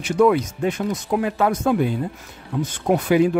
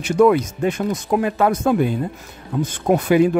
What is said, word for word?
vinte e dois? Deixa nos comentários também, né? Vamos conferindo